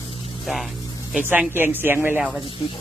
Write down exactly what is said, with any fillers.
จ้ะไอ้สร้างเกียงเสียงไว้แล้ววันที่